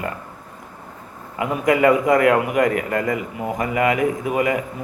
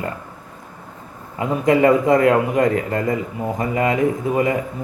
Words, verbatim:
അത് നമുക്കെല്ലാവർക്കും അറിയാവുന്ന കാര്യമാണ്. ലാൽ മോഹൻലാൽ ഇതുപോലെ